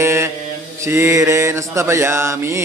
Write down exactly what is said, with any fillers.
क्षीरेण स्तपयामि